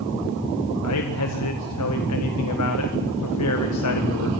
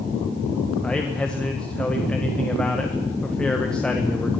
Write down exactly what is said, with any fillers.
I even hesitated to tell you anything about it for fear of exciting your